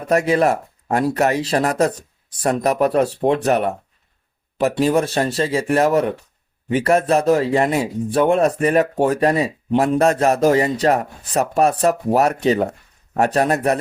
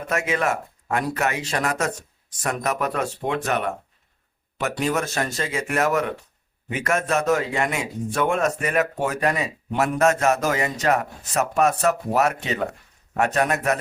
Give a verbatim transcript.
आता गेला आणि काही क्षणातच संतापाचा स्फोट झाला. पत्नीवर संशय घेतल्यावर विकास जाधव याने जवळ असलेल्या कोयत्याने मंदा जाधव यांच्या सपासप वार केला. अचानक झाले